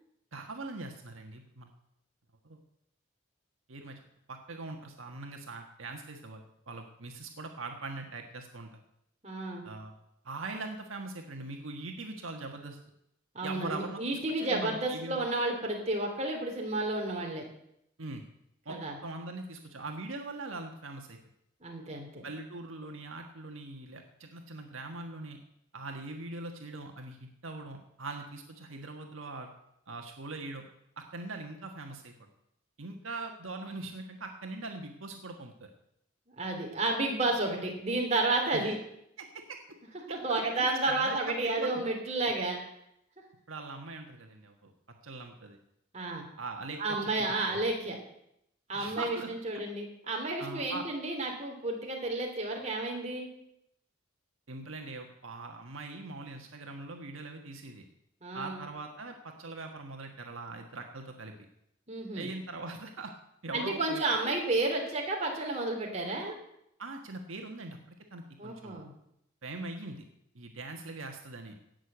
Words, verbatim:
కావాలని జేస్తున్నారండి. మనం ఎవరో పేరు మర్చిపోయా. బక్కగా ఉంటారు సన్నంగా సా డాన్స్‌లేసేవాళ్ళు. వాళ్ళ మిసెస్ కూడా పాట పాడినట్టు యాక్ట్ చేస్తూ ఉంటారు. ఆ! ఆ! ఆయనంత ఫేమస్ అయిపోయారండి. మీకు ఈటీవీ చాలు 'జబర్దస్త్' అవునవును. ఎవరెవరినో ఈటీవీ తీసుకొచ్చి మన 'జబర్దస్త్‌లో' టీవీలో ఉన్నవాళ్ళు ప్రతి ఒక్కళ్ళు ఇప్పుడు సినిమాల్లో ఉన్నవాళ్ళే. హ్మ్. కదా! మొత్తం అందరిని తీసుకొచ్చా. ఆ వీడియోల వల్లే ఆళ్ళంత ఫేమస్ అయిపోయారు. అంతే. అంతే. పల్లెటూరుల్లోని, ఆటిల్లోని ఇలా చిన్న చిన్న గ్రామాల్లోని ఆళ్ళు ఏ వీడియోలో చేయడం, అవి హిట్ అవ్వడం, ఆళ్ళని తీసుకొచ్చి హైదరాబాద్‌లో ఆహ్, ఆ షోలో ఎయడం. అక్కడి నుండి ఆళ్ళు ఇంకా ఫేమస్ అయిపోవడం. ఇంకా దారుణమైన విషయం ఏంటంటే అక్కడి నుండి ఆళ్ళని 'బిగ్ బాస్‌కి' కూడా పంపుతారు. అది. ఆ 'బిగ్ బాస్' ఒకటి. దీని తర్వాత అది. ఒకదాని తర్వాత ఒకటి అదో చెడ్డగెక్కిపోతుంది. మెట్లులాగా. ఇప్పుడు ఆళ్ళ అమ్మాయి ఉంటది కదండీ! అబ్బో! పచ్చళ్ళు అమ్ముతది. ఆ! ఆ! ఆ 'అలేఖ్య అమ్మాయి ఆ! చిట్టిబాబు'. అలేఖ్య. ఆ అమ్మాయి విషయం చూడండి. ఆ అమ్మాయి ఆ! విషయం ఆ! ఏంటండి? నాకు పూర్తిగా తెలియలేదు. చివరికి ఏమైంది? సింపుల్ అండి. ఆ అమ్మాయి మామూలుగా ఇన్‌స్టాగ్రామ్‌లో వీడియోలవి తీసేది. ఆ ఆ! తర్వాత పచ్చళ్ళ వ్యాపారం మొదలెట్టారు అలా ఇద్దరు అక్కలతో కలిపి. హుహు. అయిన తర్వాత ఎవరో అంటే ఒకళ్ళు కొంచెం అమ్మాయికి పేరొచ్చాక పచ్చళ్ళు మొదలుపెట్టారా? ఆ! చిన్న పేరుందండి. అప్పటికే తనకి కొంచెం ఓహో! ఫేమ్ అయ్యింది. ఈ డాన్స్‌లవి ఏస్తదని.